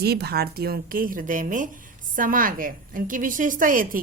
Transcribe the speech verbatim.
जी भारतीयों के हृदय में समा गए। इनकी विशेषता ये थी